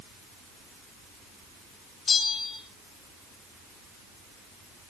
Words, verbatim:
(no speech)